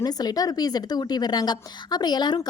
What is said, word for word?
சொல்லிட்டு ஒரு பீஸ் எடுத்து ஊட்டி விடுறாங்க. அப்புறம் எல்லாரும்